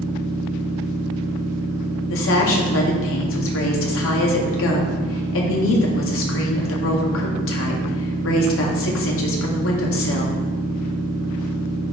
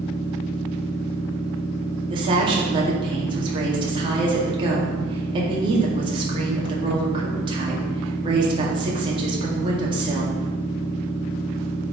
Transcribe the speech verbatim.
The sash of leaded panes was raised as high as it would go, and beneath it was a screen of the roller curtain type, raised about six inches from the window sill.